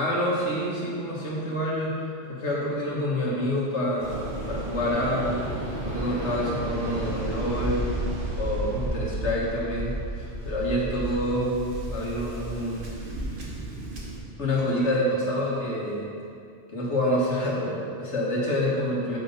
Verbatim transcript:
Claro, sí, sí, como siempre igual, porque al coordino con mis amigos para jugar algo, porque estaba haciendo uno de LOL o Counter Strike también, pero ayer tocó, había un, una joyita del pasado que, que no jugábamos a rato, o sea, de hecho es como el primer